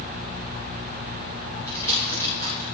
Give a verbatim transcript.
(no speech)